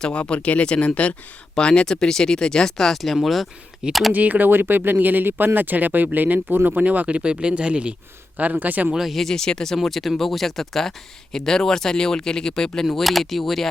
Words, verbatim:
चा वापर केल्याच्या नंतर पाण्याचं प्रेशर इथं जास्त असल्यामुळं इथून जी इकडं वरी पाईपलाईन गेलेली पन्नास छड्या पाईपलाईन आणि पूर्णपणे वाकडी पाईपलाईन झालेली. कारण कशामुळं हे जे शेतासमोरचे तुम्ही बघू शकतात का, हे दर वर्षा लेवल केले की पाईपलाईन वरी येते, वरी